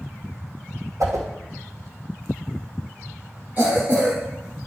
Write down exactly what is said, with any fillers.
(no speech)